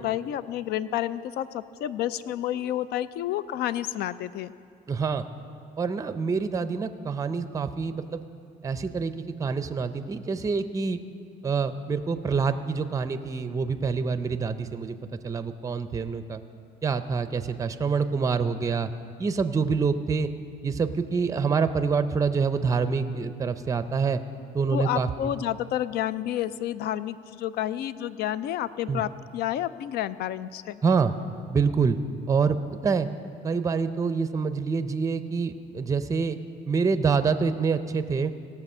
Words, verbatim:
होता है कि अपने ग्रैंडपेरेंट के साथ सबसे बेस्ट मेमोरी ये होता है कि वो कहानी सुनाते थे। हाँ, और ना मेरी दादी ना कहानी काफ़ी मतलब ऐसी तरीके की कहानी सुनाती थी जैसे कि अ, मेरे को प्रहलाद की जो कहानी थी वो भी पहली बार मेरी दादी से मुझे पता चला वो कौन थे, उनका क्या था, कैसे था, श्रवण कुमार हो गया, ये सब जो भी लोग थे, ये सब क्योंकि हमारा परिवार थोड़ा जो है वो धार्मिक तरफ से आता है, तो तो उन्होंने आपको काफ़ी ज़्यादातर ज्ञान भी ऐसे ही धार्मिक चीज़ों का ही जो ज्ञान है आपने प्राप्त किया है अपने ग्रैंडपेरेंट्स से। हाँ, बिल्कुल। और पता है कई बारी तो ये समझ लीजिए कि जैसे मेरे दादा तो इतने अच्छे थे